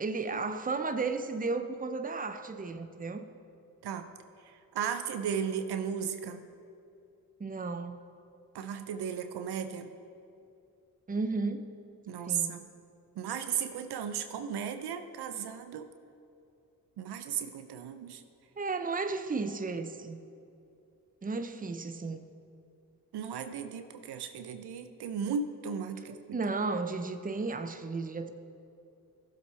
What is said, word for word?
Ele, a fama dele se deu por conta da arte dele, entendeu? Tá. A arte dele é música? Não. A arte dele é comédia? Uhum. Sim. Nossa, mais de cinquenta anos. Comédia, casado, mais de cinquenta anos. É, não é difícil esse. Não é difícil, assim. Não é Didi, porque acho que Didi tem muito mais do que cinquenta anos. Não, Didi tem. Acho que Didi já tem.